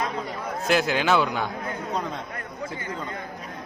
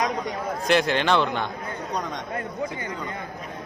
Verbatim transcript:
சரி சரி, என்ன ஊருண்ணா?